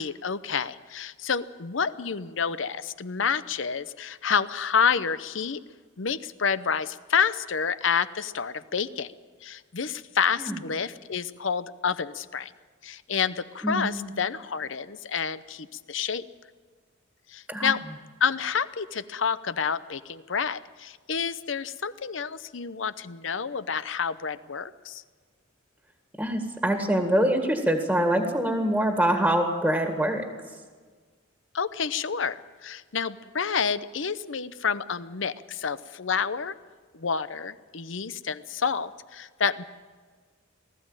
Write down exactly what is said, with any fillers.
Okay. So what you noticed matches how higher heat makes bread rise faster at the start of baking. This fast Hmm. lift is called oven spring, and the crust Mm, then hardens and keeps the shape. got Now, it. I'm happy to talk about baking bread. Is there something else you want to know about how bread works? Yes, actually, I'm really interested, so I like to learn more about how bread works. Okay, sure. Now, bread is made from a mix of flour, water, yeast, and salt that